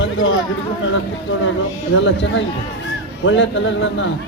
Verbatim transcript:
ಒಂದು ಆ ಗಿಡಗಳನ್ನೆಲ್ಲ ಕಿತ್ಕೊಳ್ಳೋದು ಇದೆಲ್ಲ ಚೆನ್ನಾಗಿದೆ. ಒಳ್ಳೆ ಕಲೆಗಳನ್ನು